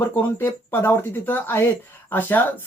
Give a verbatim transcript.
करून ते पदावरती तिथं आहेत अशा